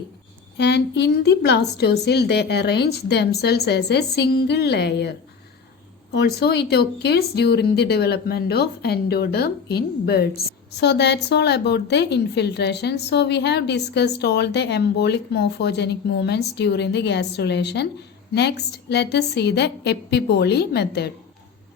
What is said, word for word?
And in the blastocyst, they arrange themselves as a single layer. Also, it occurs during the development of endoderm in birds. So that's all about the infiltration. So we have discussed all the embolic morphogenic movements during the gastrulation. Next, let us see the epipoly method.